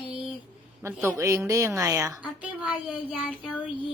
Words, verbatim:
มันตกเองได้ยังไงอ่ะที่พยายามจะ